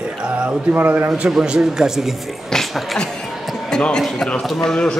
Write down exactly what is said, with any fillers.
A última hora de la noche pueden ser casi quince. No, si te los tomas de los